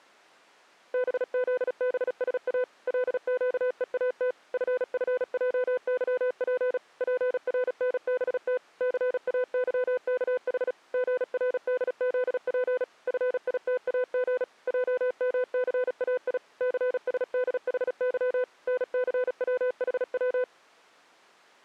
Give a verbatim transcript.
(no speech)